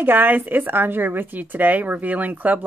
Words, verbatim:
Hey guys, it's Andre with you today, revealing Club